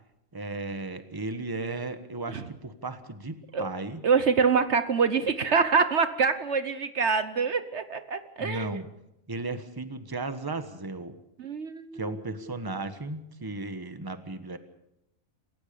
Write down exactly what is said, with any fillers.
É, ele é, eu acho que por parte de pai... Eu achei que era um macaco modificado. Macaco modificado. Não, ele é filho de Azazel, hum. que é um personagem que na Bíblia